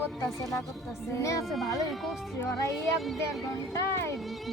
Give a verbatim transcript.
করতেছে না করতেছে আছে ভালোই করছে ওরা এক দেড় ঘন্টায়